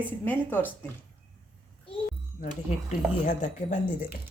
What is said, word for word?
ಬೇಯಿಸಿದ ಮೇಲೆ ತೋರಿಸ್ತೀನಿ ನೋಡಿ. ಹಿಟ್ಟು ಈ ಹದಕ್ಕೆ ಬಂದಿದೆ.